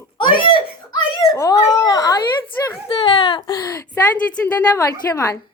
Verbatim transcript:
Ayı, ayı, Oo, ayı. ayı çıktı. Sence içinde ne var Kemal?